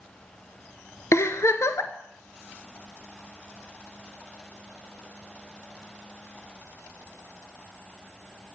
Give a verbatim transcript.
(no speech)